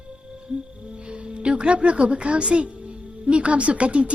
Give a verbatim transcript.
ดูครอบครัวของพวกเขาสิมีความสุขกันจริงๆ